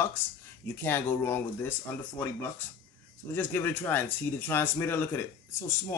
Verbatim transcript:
bucks. You can't go wrong with this, under forty bucks. So just give it a try and see the transmitter. Look at it, it's so small.